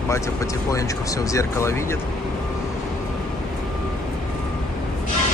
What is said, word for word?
Батя потихонечку все в зеркало видит.